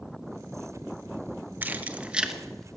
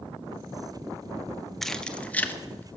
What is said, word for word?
(no speech)